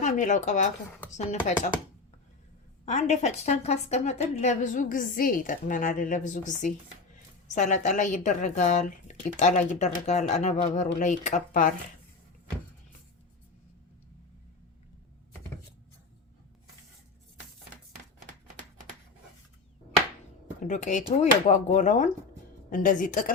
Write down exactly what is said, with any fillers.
የሚለው ቅባቱ ስንፈጨው አንዴ ፈጭተን ካስቀመጥን ለብዙ ጊዜ ይጠቅመናል። ለብዙ ጊዜ ሰላጣ ላይ ይደረጋል፣ ቂጣ ላይ ይደረጋል፣ አነባበሩ ላይ ይቀባል። ዱቄቱ የጓጎለውን እንደዚህ ጥቅ